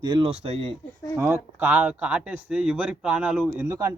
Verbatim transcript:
తేళ్ళు వస్తాయి, కా కాటేస్తే ఎవరి ప్రాణాలు, ఎందుకంటే